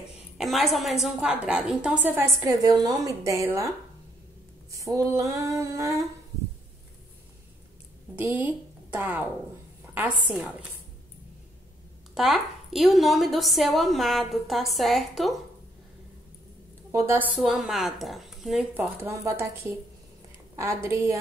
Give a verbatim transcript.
É mais ou menos um quadrado. Então, você vai escrever o nome dela, fulana de tal. Assim, olha. Tá? E o nome do seu amado, tá certo? Ou da sua amada. Não importa, vamos botar aqui. Adriana.